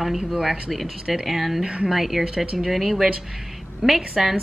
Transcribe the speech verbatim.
how many people were actually interested in my ear stretching journey, which makes sense